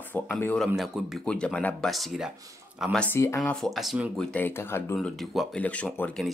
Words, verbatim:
fo ambe yoro mina ko biko jamana basigira amasi anga fo Assimi Goïta ka ka dondo diko election organisée